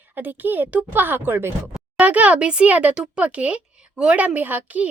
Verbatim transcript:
ಅದಕ್ಕೆ ತುಪ್ಪ ಹಾಕ್ಕೊಳ್ಬೇಕು. ಇವಾಗ ಬಿಸಿಯಾದ ತುಪ್ಪಕ್ಕೆ ಗೋಡಂಬಿ ಹಾಕಿ